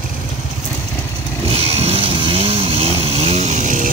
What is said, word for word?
(no speech)